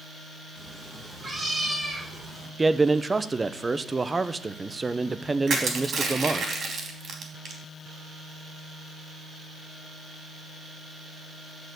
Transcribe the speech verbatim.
He had been entrusted at first to a harvester concern independent of Mister LaMarche.